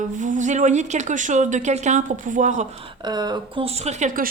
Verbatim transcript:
Vous vous éloignez de quelque chose, de quelqu'un pour pouvoir euh, construire quelque